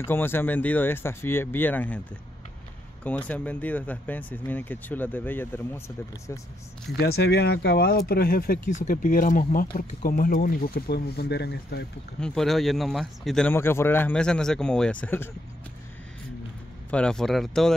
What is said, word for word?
Cómo se han vendido estas, vieran gente. Cómo se han vendido estas pensis. Miren qué chulas, de bellas, de hermosas, de preciosas. Ya se habían acabado, pero el jefe quiso que pidiéramos más porque como es lo único que podemos vender en esta época. Por eso lleno más. Y tenemos que forrar las mesas, no sé cómo voy a hacer. Mm. Para forrar todas.